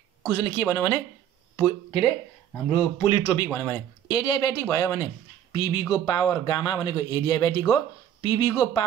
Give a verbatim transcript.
क्वेसनले के भन्यो भने के अरे हाम्रो पोलिट्रोपिक भन्यो भने एडियाब्याटिक भयो भने पीबी को पावर गामा भनेको एडियाब्याटिक हो, पीबी को